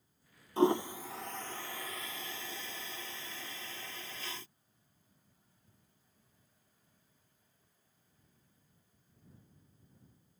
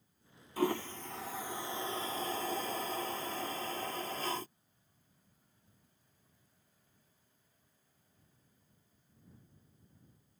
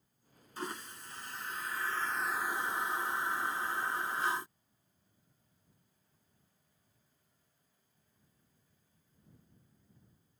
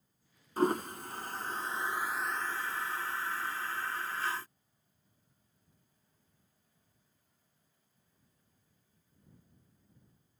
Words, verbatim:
(no speech)